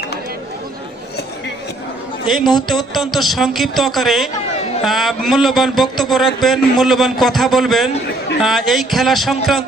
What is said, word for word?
এই মুহূর্তে অত্যন্ত সংক্ষিপ্ত আকারে মূল্যবান বক্তব্য রাখবেন, মূল্যবান কথা বলবেন এই খেলা সংক্রান্ত